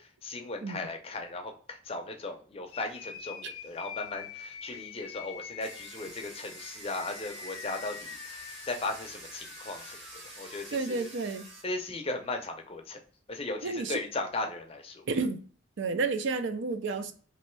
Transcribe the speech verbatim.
新闻台来看，然后找那种有翻译成中文的，然后慢慢去理解说，哦，我现在居住的这个城市啊，这个国家到底在发生什么情况什么的。我觉得这是对对对，这是一个很漫长的过程，而且尤其是对于长大的人来说。对，那你现在的目标